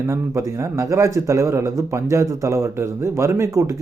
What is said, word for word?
என்னன்னு பார்த்தீங்கன்னா நகராட்சி தலைவர் அல்லது பஞ்சாயத்து தலைவர்கிட்ட இருந்து வறுமை கோட்டுக்கு